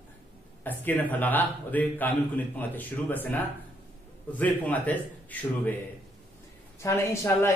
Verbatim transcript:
Askena phalaga ode kamil kunit pangate shuru basena zoi pangates shuru be chana inshallah